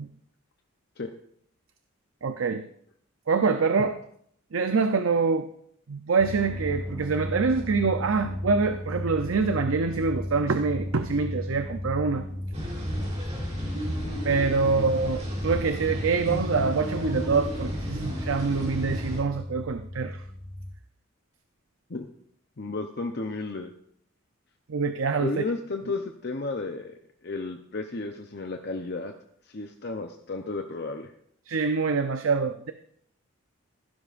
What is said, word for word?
Sí. Ok. Juego con el perro. Yo, es más, cuando voy a decir de que. Porque se me, hay veces que digo, ah, voy a ver. Por ejemplo, los diseños de Evangelion sí me gustaron y sí me, sí me interesaría comprar una. Pero tuve que decir de que, hey, vamos a Watch It with the Dog. Porque sea muy humilde decir, vamos a jugar con el perro. Bastante humilde. De que, ah, lo sé. No está todo ese tema de el precio y eso, sino la calidad. Sí está bastante deplorable. Sí, muy demasiado.